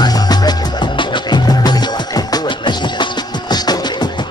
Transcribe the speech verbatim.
(no speech)